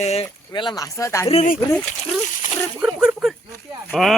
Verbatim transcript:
वेला मासा